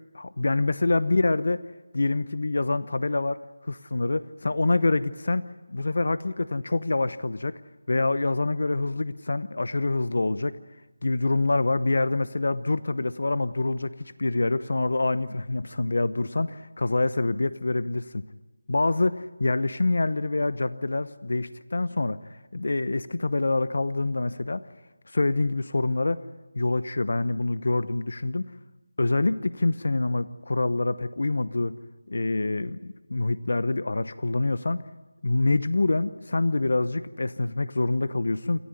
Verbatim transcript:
Yani mesela bir yerde diyelim ki bir yazan tabela var, hız sınırı. Sen ona göre gitsen bu sefer hakikaten çok yavaş kalacak veya yazana göre hızlı gitsen aşırı hızlı olacak gibi durumlar var. Bir yerde mesela dur tabelası var ama durulacak hiçbir yer yok. Sen orada ani fren yapsan veya dursan kazaya sebebiyet verebilirsin. Bazı yerleşim yerleri veya caddeler değiştikten sonra eski tabelalara kaldığında mesela söylediğin gibi sorunlara yol açıyor. Ben hani bunu gördüm, düşündüm. Özellikle kimsenin ama kurallara pek uymadığı e, muhitlerde bir araç kullanıyorsan mecburen sen de birazcık esnetmek zorunda kalıyorsun.